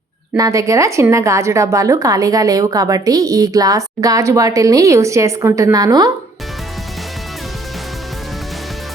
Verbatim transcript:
నా దగ్గర చిన్న గాజు డబ్బాలు ఖాళీగా లేవు కాబట్టి ఈ గ్లాస్ గాజు బాటిల్ని యూజ్ చేసుకుంటున్నాను.